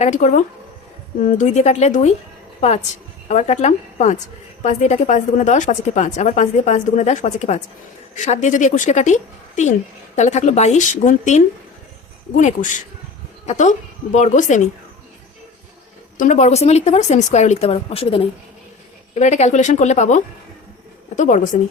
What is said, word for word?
কাটাকাটি করবো। দুই দিয়ে কাটলে দুই, পাঁচ, আবার কাটলাম পাঁচ, পাঁচ দিয়ে এটাকে পাঁচ দুগুণে দশ, পাঁচেকে পাঁচ, আবার পাঁচ দিয়ে পাঁচ দুগুণে দশ, পাঁচেকে পাঁচ, সাত দিয়ে যদি একুশকে কাটি তিন, তাহলে থাকলো বাইশ গুণ তিন গুণ একুশ, এত বর্গ সেমি। তোমরা বর্গ সেমি লিখতে পারো, সেমি স্কোয়ারও লিখতে পারো, অসুবিধা নেই। এবার এটা ক্যালকুলেশন করলে পাবো এত বর্গ সেমি।